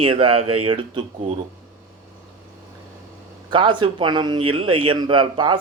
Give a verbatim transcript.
எடுத்து கூறும். காசு பணம் இல்லை என்றால் பாச